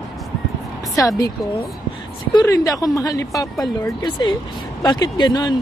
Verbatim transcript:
Sabi ko, siguro hindi ako mahal ni Papa Lord kasi bakit ganon?